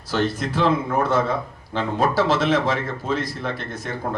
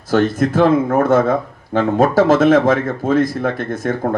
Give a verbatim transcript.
so ಈ ಚಿತ್ರವನ್ನು ನೋಡಿದಾಗ ನಾನು ಮೊಟ್ಟ ಮೊದಲನೇ ಬಾರಿಗೆ ಪೊಲೀಸ್ ಇಲಾಖೆಗೆ ಸೇರ್ಕೊಂಡ